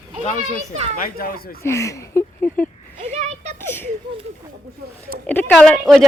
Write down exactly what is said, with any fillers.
এটা কালার ওই